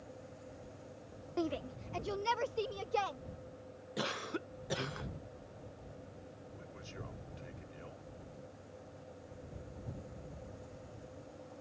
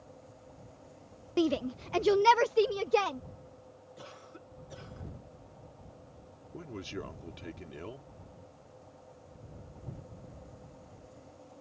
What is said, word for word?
Leaving, and you'll never see me again. When was your uncle taken ill?